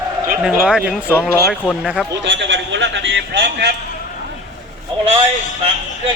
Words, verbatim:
หนึ่งร้อยถึงสองร้อยคนนะครับภูธรจังหวัดอุบลราชธานีพร้อมครับสองร้อยสั่งเครื่อง